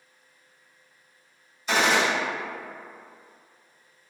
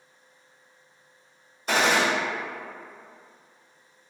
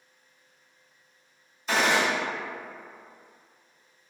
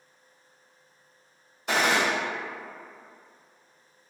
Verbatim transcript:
(no speech)